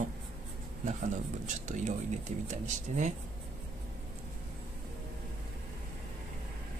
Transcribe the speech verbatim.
中の部分ちょっと色を入れてみたりしてね。